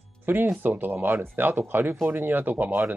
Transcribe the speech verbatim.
プリンストンとかもあるんですね。あとカリフォルニアとかもある